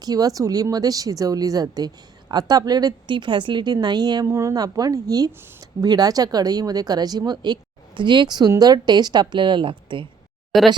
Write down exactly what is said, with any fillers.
किंवा चुलीमध्ये शिजवली जाते. आता आपल्याकडे ती फॅसिलिटी नाही आहे म्हणून आपण ही भिडाच्या कढईमध्ये करायची, मग एक जी एक सुंदर टेस्ट आपल्याला लागते. तर